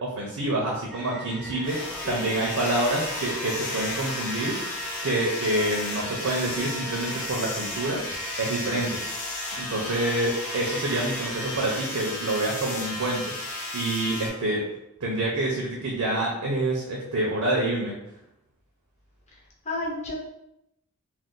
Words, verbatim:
ofensivas, así como aquí en Chile también hay palabras que, que se pueden confundir, que, que no se pueden decir simplemente por la cultura, es diferente. Entonces, eso sería mi consejo para ti, que lo veas como un cuento. Y este, tendría que decirte que ya es este, hora de irme. Ay, muchas